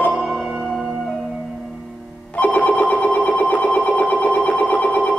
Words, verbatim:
(no speech)